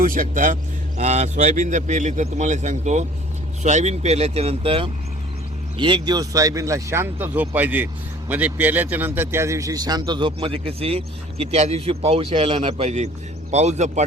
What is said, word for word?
घेऊ शकता. सोयाबीन जर पेरली तर तुम्हाला सांगतो, सोयाबीन पेरल्याच्या नंतर एक दिवस सोयाबीनला शांत झोप पाहिजे. म्हणजे पेरल्याच्या नंतर त्या दिवशी शांत झोप म्हणजे कशी की त्या दिवशी पाऊस यायला नाही पाहिजे. पाऊस जर